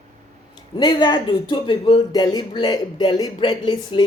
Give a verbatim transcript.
Neither do two people deliberately, deliberately sleep